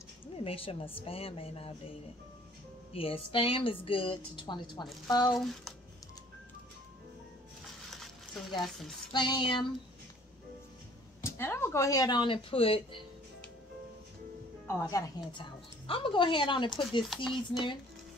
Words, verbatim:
Let me make sure my spam ain't outdated. Yeah, spam is good to twenty twenty-four. So we got some spam. And I'm going to go ahead on and put, oh, I got a hand towel. I'm going to go ahead on and put this seasoning